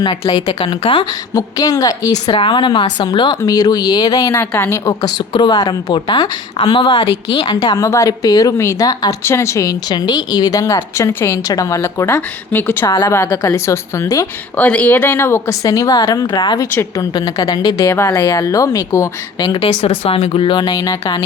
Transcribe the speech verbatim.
ఉన్నట్లయితే కనుక ముఖ్యంగా ఈ శ్రావణ మాసంలో మీరు ఏదైనా కానీ ఒక శుక్రవారం పూట అమ్మవారికి అంటే అమ్మవారి పేరు మీద అర్చన చేయించండి. ఈ విధంగా అర్చన చేయించడం వల్ల కూడా మీకు చాలా బాగా కలిసి వస్తుంది. ఏదైనా ఒక శనివారం రావి చెట్టు ఉంటుంది కదండి, దేవాలయాల్లో మీకు వెంకటేశ్వర స్వామి గుళ్ళోనైనా కానీ